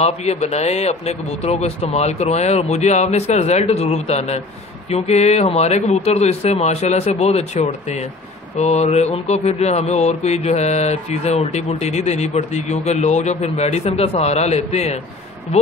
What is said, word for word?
आप ये बनाएं, अपने कबूतरों को इस्तेमाल करवाएं और मुझे आपने इसका रिज़ल्ट ज़रूर बताना है, क्योंकि हमारे कबूतर तो इससे माशाल्लाह से बहुत अच्छे उड़ते हैं और उनको फिर जो हमें और कोई जो है चीज़ें उल्टी पुल्टी नहीं देनी पड़ती, क्योंकि लोग जो फिर मेडिसिन का सहारा लेते हैं